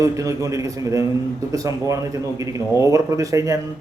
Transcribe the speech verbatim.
ഉറ്റുനോക്കിക്കൊണ്ടിരിക്കുന്ന സമയത്ത് എന്തൊക്കെ സംഭവമാണെന്ന് വെച്ചാൽ നോക്കിയിരിക്കുന്നു. ഓവർ പ്രതീക്ഷ കഴിഞ്ഞാൽ